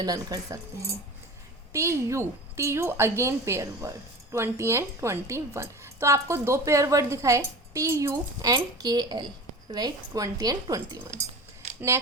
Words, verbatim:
Learn कर सकते हैं। T U, T U again pair word, twenty and twenty one. तो आपको दो पेयर वर्ड दिखाए, टी यू एंड के L, right, twenty and twenty one.